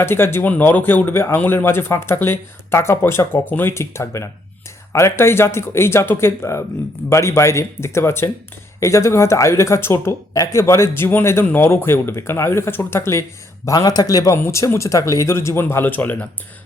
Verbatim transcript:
জাতিকার জীবন নরক হয়ে উঠবে। আঙুলের মাঝে ফাঁক থাকলে টাকা পয়সা কখনোই ঠিক থাকবে না। আর একটা এই জাতি এই জাতকের বাড়ি বাইরে দেখতে পাচ্ছেন, এই জাতকের হয়তো আয়ুরেখা ছোট, একেবারে জীবন একদম নরক হয়ে উঠবে। কারণ আয়ুরেখা ছোট থাকলে, ভাঙা থাকলে বা মুছে মুছে থাকলে এদেরও জীবন ভালো চলে না।